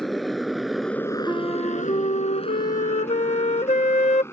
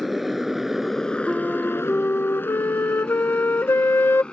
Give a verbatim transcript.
(no speech)